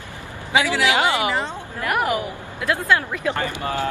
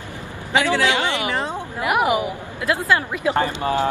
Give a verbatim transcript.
Not even L A, no? No. It doesn't sound real. I'm, uh